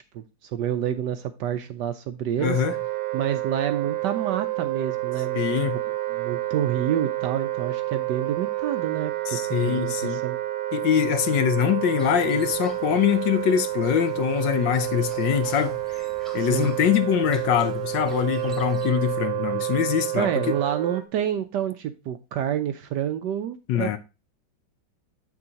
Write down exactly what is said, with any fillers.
tipo, sou meio leigo nessa parte lá sobre eles, Aham. mas lá é muita mata mesmo, né? Sim, Tipo, muito rio e tal, então acho que é bem limitado, né? Pra essa sim, sim. alimentação. E, e, assim, eles não têm lá, eles só comem aquilo que eles plantam, os animais que eles têm, sabe? Eles não Sei. têm, tipo, um mercado, tipo, assim, ah, vou ali comprar um quilo de frango. Não, isso não existe lá, É, porque, lá não tem, então, tipo, carne, frango, é né?